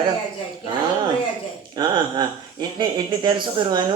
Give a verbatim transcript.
હા હા હા એટલે એટલે ત્યારે શું કરવાનું?